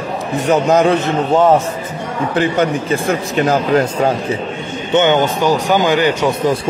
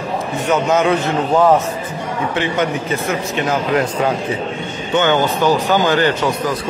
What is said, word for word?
za odnarođenu vlast i pripadnike Srpske napredne stranke. To je ostalo, samo je reč ostalo.